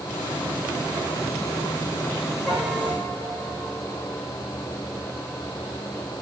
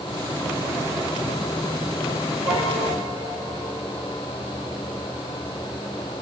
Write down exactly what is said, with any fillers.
(no speech)